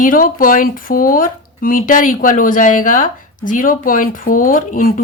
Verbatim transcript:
zero point four metre equal हो जाएगा zero point four into